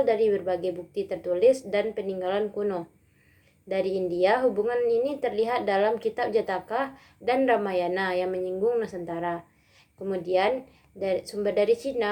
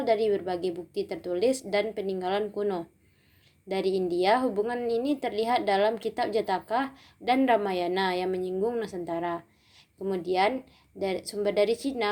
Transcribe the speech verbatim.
dari berbagai bukti tertulis dan peninggalan kuno. Dari India, hubungan ini terlihat dalam kitab Jataka dan Ramayana yang menyinggung Nusantara. Kemudian, dari, sumber dari Cina